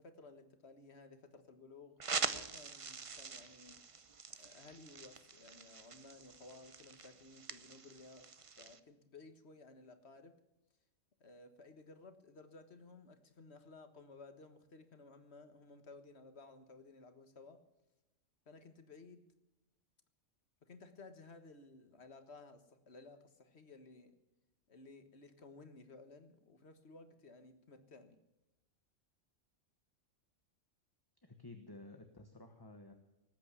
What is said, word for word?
الفترة الانتقالية هذه فترة البلوغ كان يعني أهلي يعني عمان وخوال كلهم ساكنين في جنوب الرياض، فكنت بعيد شوي عن الأقارب. فإذا قربت إذا رجعت لهم أكتشف أن أخلاقهم ومبادئهم مختلفة نوعا ما، هم متعودين على بعض متعودين يلعبون سوا، فأنا كنت بعيد، فكنت أحتاج هذه العلاقة الصح... العلاقة الصحية اللي اللي اللي تكونني فعلا وفي نفس الوقت يعني تمتعني. أكيد. أنت صراحة يعني